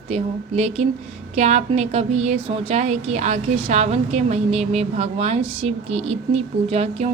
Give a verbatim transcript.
हो, लेकिन क्या आपने कभी ये सोचा है कि आखिर सावन के महीने में भगवान शिव की इतनी पूजा क्यों